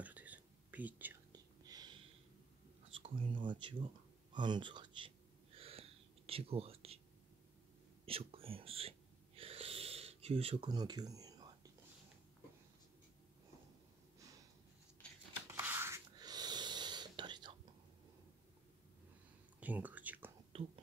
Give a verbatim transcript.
ルです。ピーチ味。初恋の味はあんず味。いちご味。食塩水。給食の牛乳の味。誰だ？神宮寺君と